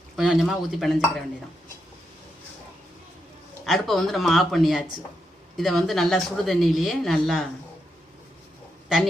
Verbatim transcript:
கொஞ்சம் கொஞ்சமாக ஊற்றி பிணைஞ்சிக்கிற வேண்டியதான். அடுப்பை வந்து நம்ம ஆஃப் பண்ணியாச்சு. இதை வந்து நல்லா சுடு தண்ணியிலேயே நல்லா தண்ணி